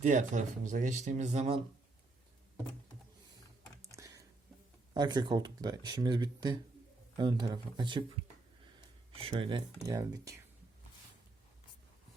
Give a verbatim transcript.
Diğer tarafımıza geçtiğimiz zaman arka koltukla işimiz bitti. Ön tarafı açıp şöyle geldik.